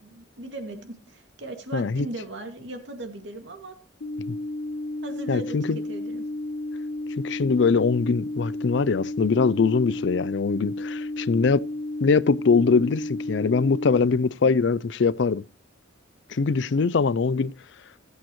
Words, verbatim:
Bilemedim. Gerçi Ha, vaktim de hiç. var. Yapabilirim ama Hı hı. Ya hazırladığım çünkü tüketebilirim. çünkü şimdi böyle on gün vaktin var ya, aslında biraz da uzun bir süre yani on gün. Şimdi ne yap ne yapıp doldurabilirsin ki yani? Ben muhtemelen bir mutfağa girerdim, şey yapardım. Çünkü düşündüğün zaman on gün